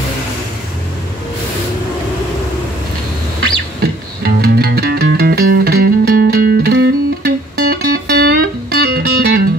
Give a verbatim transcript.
(no speech)